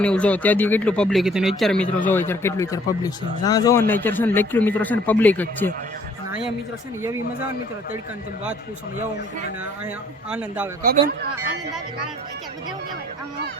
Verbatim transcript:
એવું જો ત્યાંથી કેટલું પબ્લિક હતું અત્યારે મિત્રો જો અત્યારે કેટલું અત્યારે પબ્લિક છે જ્યાં જોવો ને અત્યારે છે ને લેખલું મિત્રો છે ને પબ્લિક જ છે અને અહીંયા મિત્રો છે ને એવી મજા આવે મિત્રો તડકાની તમે વાત પૂછો એવો મિત્રો અને અહીંયા આનંદ આવે ખબર